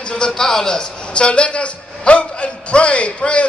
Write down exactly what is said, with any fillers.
of the powerless. So let us hope and pray. Pray